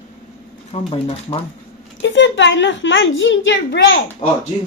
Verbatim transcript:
Ang Bainakman? Is it Bainakman? Gingerbread. Oh, ginger.